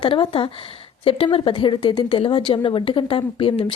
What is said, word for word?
తర్వాత సెప్టెంబర్ పదిహేడు తేదీన తెల్లవారుజామున ఒంటి గంట ముప్పై ఎనిమిది నిమిషాలు